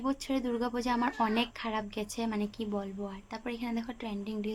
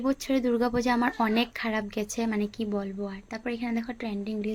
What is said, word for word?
বছরে দুর্গাপূজা আমার অনেক খারাপ গেছে, মানে কি বলবো। আর তারপর এখানে দেখো ট্রেন্ডিং রিল